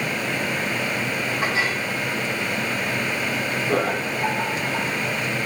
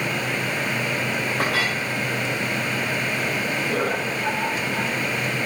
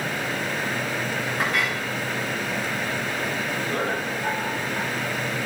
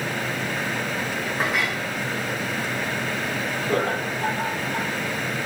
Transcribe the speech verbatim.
(no speech)